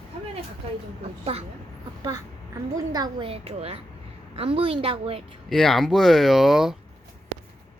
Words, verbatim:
화면에 가까이 좀 보여주실래요? 아빠, 아빠 안 보인다고 해줘요. 안 보인다고 해줘. 예, 안 보여요.